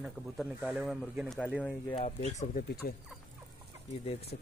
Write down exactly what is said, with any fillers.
कबूतर निकाले हुए, मुर्गे निकाले हुए, ये आप देख सकते पीछे, ये देख सकते